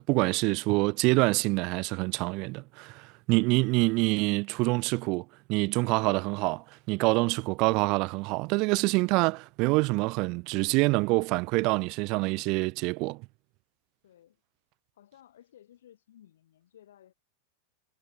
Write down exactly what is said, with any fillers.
不管是说阶段性的还是很长远的。你你你你初中吃苦，你中考考得很好，你高中吃苦，高考考得很好，但这个事情它没有什么很直接能够反馈到你身上的一些结果。对，好像而且就是其实你年纪越大越